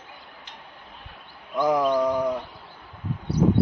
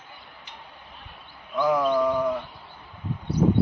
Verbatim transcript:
Uh,